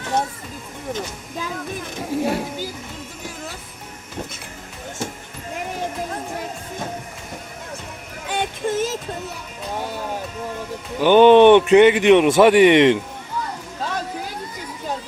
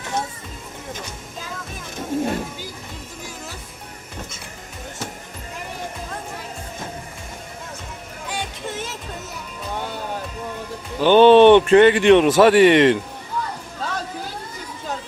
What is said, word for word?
Ben sizi getiriyorum. Ben bir, bir durduruyoruz. Nereye döneceksin? Ee, köye köye. Vay, bu havada köye. Oo, köye gidiyoruz hadi.